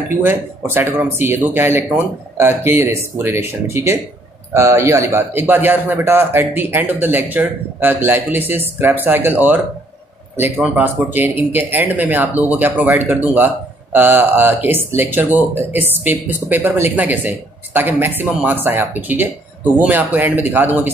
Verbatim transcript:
Q है और cytochrome C, ये दो क्या है इलेक्ट्रॉन के रेस पूरे रेशन में, ठीक है। Uh, ये वाली बात एक बात याद रखना बेटा, at the end of the lecture glycolysis, crabs cycle और इलेक्ट्रॉन ट्रांसपोर्ट चेन, इनके एंड में मैं आप लोगों को क्या प्रोवाइड कर दूंगा uh, uh, कि इस लेक्चर को इस पे, इसको पेपर में लिखना कैसे है ताकि मैक्सिमम मार्क्स आए आपके, ठीक है। तो वो मैं आपको एंड में दिखा दूंगा कि